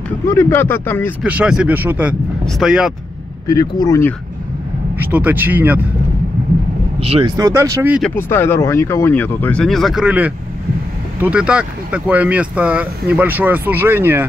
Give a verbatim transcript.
Ну, ребята там не спеша себе что-то стоят, перекур у них, что-то чинят. Жесть. Ну, дальше, видите, пустая дорога, никого нету. То есть они закрыли, тут и так такое место, небольшое сужение.